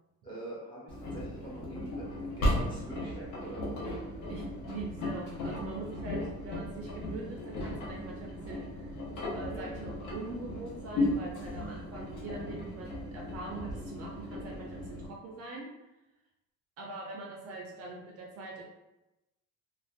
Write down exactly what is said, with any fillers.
Äh, habe ich tatsächlich noch nie. Also, gäbe es Möglichkeiten, oder? Ich liebe es ja auch. Also man muss sich halt, wenn man es nicht gewöhnt ist, dann kann es vielleicht manchmal ein bisschen, äh, sag ich mal, ungewohnt sein, weil es halt am Anfang, je nachdem, wie man Erfahrung hat, es zu machen, kann es halt manchmal ein bisschen trocken sein. Aber wenn man das halt dann mit der Zeit